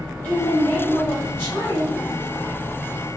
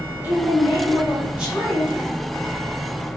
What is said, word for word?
Try it.